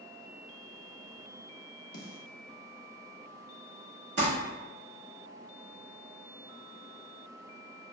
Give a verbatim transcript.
(no speech)